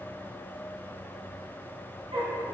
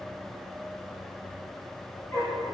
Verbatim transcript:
(no speech)